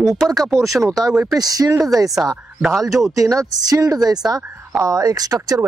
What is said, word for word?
ऊपर का पोर्शन होता है वहीं पे शील्ड जैसा ढाल जो होती है ना, शील्ड जैसा एक स्ट्रक्चर